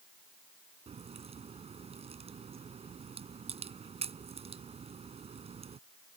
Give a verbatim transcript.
(no speech)